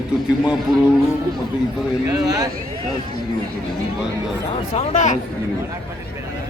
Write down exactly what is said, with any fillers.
ಮತ್ತು ತಿಮ್ಮಾಪುರ ಮತ್ತು ಈ ಥರ ಎಲ್ಲ ಶಾಸಕರು